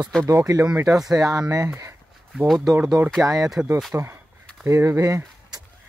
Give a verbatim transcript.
दोस्तों दो किलोमीटर से आने बहुत दौड़ दौड़ के आए थे दोस्तों, फिर भी